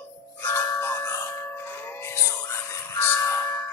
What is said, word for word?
(no speech)